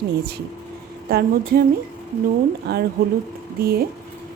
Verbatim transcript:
নিয়েছি। তার মধ্যে আমি নুন আর হলুদ দিয়ে